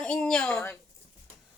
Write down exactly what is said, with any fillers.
Ang inyo.